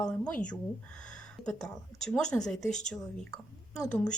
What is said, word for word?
мою, питала, чи можна зайти з чоловіком. Ну, тому